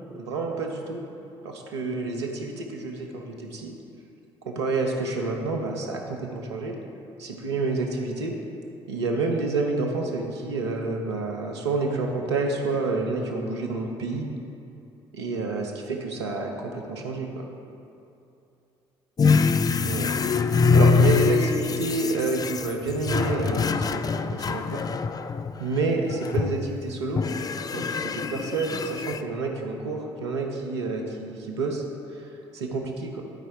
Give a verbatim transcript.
Vraiment pas du tout, parce que les activités que je faisais quand j'étais petit, comparé à ce que je fais maintenant, bah, ça a complètement changé. C'est plus les mêmes activités. Il y a même des amis d'enfance avec qui, heu, bah, soit on n'est plus en contact, soit, heu, il y en a qui ont bougé dans d'autres pays et heu, ce qui fait que ça a complètement changé, quoi. Ouais. Alors il y a des activités, heu, que j'aurais bien aimé faire avec d'autres, mais c'est pas des activités solo, parce que faire ça, sachant qu'il y en a qui ont cours, qu'il y en a qui, heu, qui qui bossent, c'est compliqué, quoi.